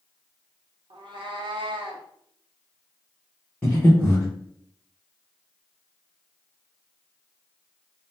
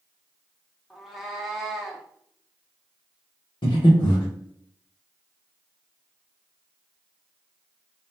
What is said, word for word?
(no speech)